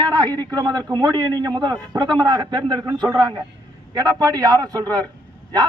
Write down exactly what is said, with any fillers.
தயாராக இருக்கிறோம், அதற்கு மோடியை நீங்க முதல் பிரதமராக தேர்ந்தெடுக்கணும்னு சொல்றாங்க. எடப்பாடி யார சொல்றாரு?